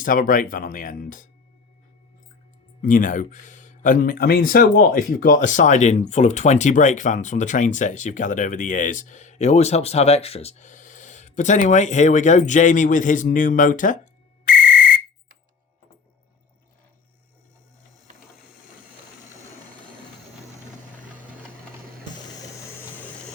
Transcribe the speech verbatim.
have a brake van on the end. You know, and I mean, so what if you've got a siding full of twenty brake vans from the train sets you've gathered over the years? It always helps to have extras. But anyway, here we go. Jamie with his new motor.